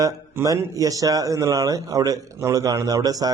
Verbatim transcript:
മൻ യശാ എന്നുള്ളതാണ് അവിടെ നമ്മൾ കാണുന്നത്. അവിടെ